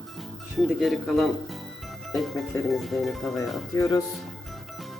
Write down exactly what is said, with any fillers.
Şimdi geri kalan ekmeklerimizi de yine tavaya atıyoruz.